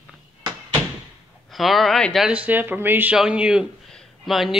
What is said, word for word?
Alright, that is it for me showing you my new